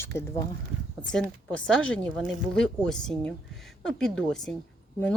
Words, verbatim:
Два. Оце посаджені вони були осінню, ну під осінь.